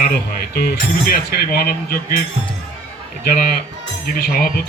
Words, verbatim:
আরো হয়। তো শুরুতে আজকের এই মহানাম যজ্ঞের যারা যিনি সভাপতি